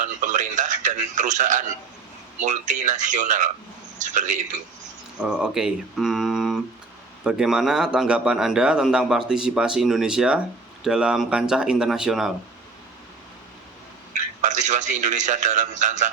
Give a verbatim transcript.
pemerintah dan perusahaan multinasional seperti itu. Oh, Oke, okay. hmm, bagaimana tanggapan Anda tentang partisipasi Indonesia dalam kancah internasional? Partisipasi Indonesia dalam kancah